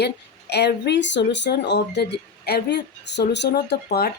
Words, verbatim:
every solution of the every solution of the part